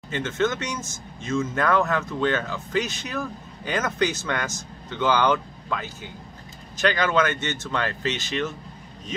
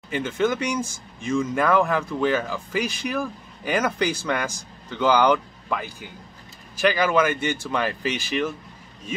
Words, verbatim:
In the Philippines, you now have to wear a face shield and a face mask to go out biking. Check out what I did to my face shield.